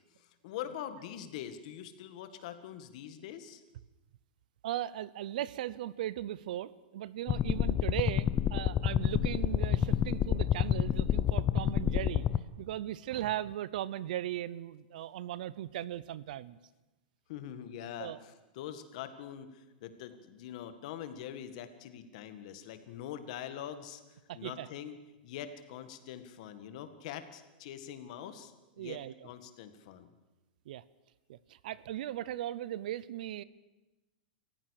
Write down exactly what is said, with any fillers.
What about these days? Do you still watch cartoons these days? Uh, a- a less as compared to before, but you know, even today, uh, I'm looking, uh, shifting through the channels, looking for Tom and Jerry because we still have uh, Tom and Jerry in uh, on one or two channels sometimes. Yeah, So those cartoon that that, you know, Tom and Jerry is actually timeless. Like no dialogues, yeah, nothing, yet constant fun. You know, cat chasing mouse, yet yeah, yeah, constant fun. yeah, yeah. And, uh, you know what has always amazed me